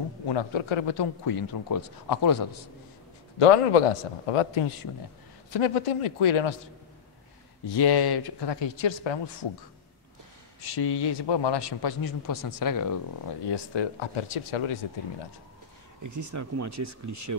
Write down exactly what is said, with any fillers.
un actor care bătea un cui într-un colț. Acolo s-a dus. Dar nu-l băga în seama, avea tensiune. Să ne bătem noi cuile noastre. E, că dacă îi ceri prea mult, fug. Și ei zic, bă, mă lași în pace, nici nu pot să înțeleagă. Este, a percepția lor este terminată. Există acum acest clișeu